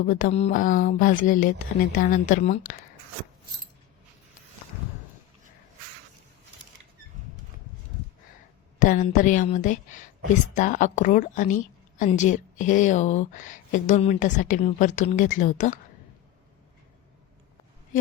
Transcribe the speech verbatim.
बदाम भाजलेले आहेत आणि त्यानंतर मग त्यानंतर यामध्ये पिस्ता, अक्रोड आणि अंजीर हे एक दोन मिनिटासाठी मी परतून घेतलं होतं।